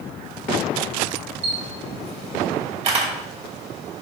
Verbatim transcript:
(no speech)